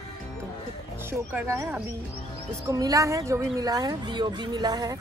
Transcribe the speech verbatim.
तो शो कर रहा है। अभी उसको मिला है जो भी मिला है, बी ओ बी मिला है।